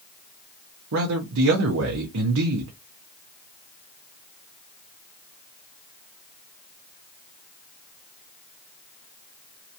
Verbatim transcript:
Rather the other way, indeed.